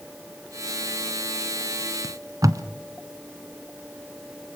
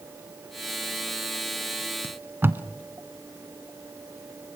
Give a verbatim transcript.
(no speech)